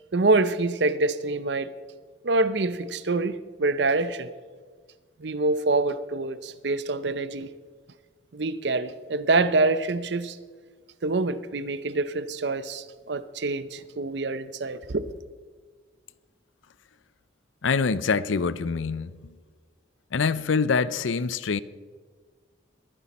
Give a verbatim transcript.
the more it feels like destiny might not be a fixed story, but a direction we move forward towards based on the energy we carry. And that direction shifts the moment we make a different choice or change who we are inside. I know exactly what you mean. And I felt that same strange